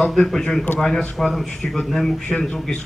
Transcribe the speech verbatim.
Osoby podziękowania składam czcigodnemu księdzu biskupowi